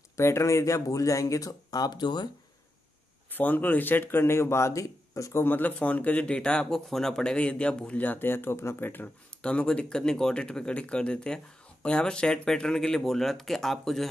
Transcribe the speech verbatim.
Pattern यदि आप भूल जाएंगे तो आप जो है फ़ोन को रीसेट करने के बाद ही उसको मतलब फ़ोन का जो डेटा है आपको खोना पड़ेगा यदि आप भूल जाते हैं तो अपना पैटर्न। तो हमें कोई दिक्कत नहीं, गॉट इट पे क्लिक कर देते हैं और यहाँ पर सेट पैटर्न के लिए बोल रहा था कि आपको जो है